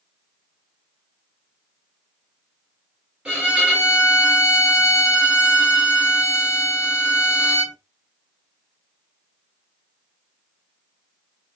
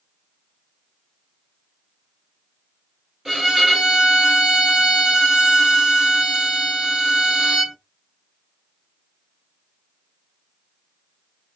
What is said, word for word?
(no speech)